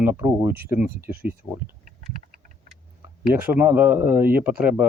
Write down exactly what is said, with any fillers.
напругою чотирнадцять і шість вольт. Якщо надо, є потреба